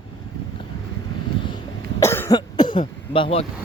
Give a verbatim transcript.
bahwa